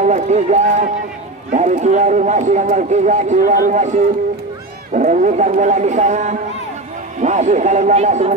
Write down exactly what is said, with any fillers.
Nomor tiga dari Kiwaru masih nomor tiga Kiwaru masih merebutkan bola di sana, masih kalian balas.